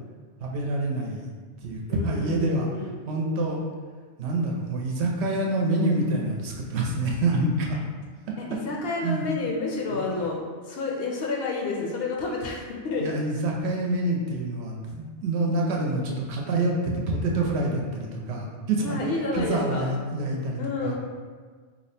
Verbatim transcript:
食べられないっていうか、家では本当なんだろう、もう居酒屋のメニューみたいなの作ってますね。なんか居酒屋のメニュー、むしろあのそれそれがいいです。それが食べたい。いや、居酒屋メニューっていうのはの中でもちょっと偏ってて、ポテトフライだったりとか、ピザ、ピザを焼いたりとか、うん